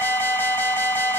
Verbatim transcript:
(no speech)